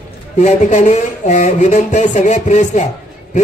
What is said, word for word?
या ठिकाणी विनंती आहे सगळ्या प्रेसला